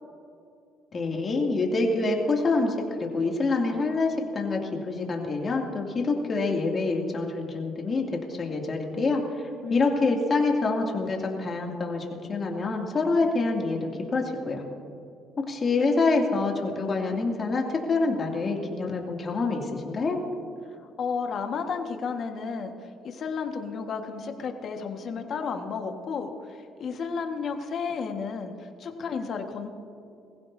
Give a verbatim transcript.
네, 유대교의 코셔 음식 그리고 이슬람의 할랄 식단과 기도 시간 배려, 또 기독교의 예배 일정 존중 등이 대표적 예절인데요. 이렇게 음. 일상에서 종교적 다양성을 존중하면 서로에 대한 이해도 깊어지고요. 혹시 회사에서 종교 관련 행사나 특별한 날을 기념해 본 경험이 있으신가요? 어, 라마단 기간에는 이슬람 동료가 금식할 때 점심을 따로 안 먹었고, 이슬람력 새해에는 축하 인사를